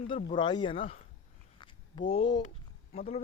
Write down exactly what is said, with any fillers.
अंदर बुराई है ना वो मतलब